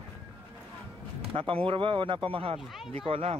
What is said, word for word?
Napamura ba o napamahal? Hindi ko alam.